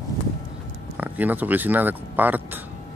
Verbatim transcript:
Aquí en nuestra oficina de Copart